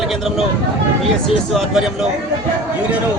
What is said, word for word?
కేంద్రంలో పిఎస్సిఎస్ ఆధ్వర్యంలో యూనియన్